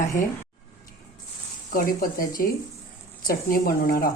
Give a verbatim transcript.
आहे कढीपत्त्याची चटणी बनवणार आहोत।